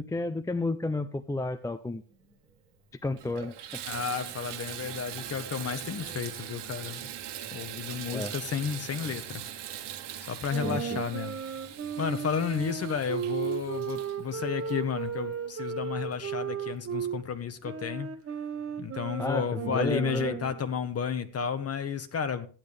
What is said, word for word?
do que, do que música mesmo popular tal, com, de cantor, né? Ah, fala bem a verdade, que é o que eu mais tenho feito, viu, cara? Ouvindo música é. sem, sem letra. Só pra relaxar é. mesmo. Mano, falando nisso, velho, eu vou, vou, vou sair aqui, mano, que eu preciso dar uma relaxada aqui antes de uns compromissos que eu tenho. Então ah, vou, vou ali me ajeitar, tomar um banho e tal, mas, cara,